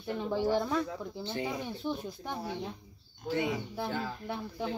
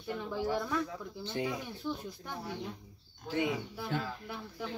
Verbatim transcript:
Usted nos va a ayudar más porque no sí. está bien sucio, está bien. Sí. Da, da, da,